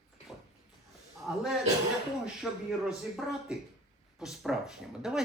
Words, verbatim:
Але для того, щоб її розібрати по-справжньому, давай